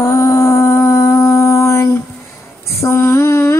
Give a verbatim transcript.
ثم